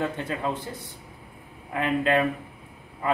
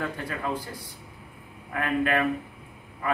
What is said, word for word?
the thatched houses, and um,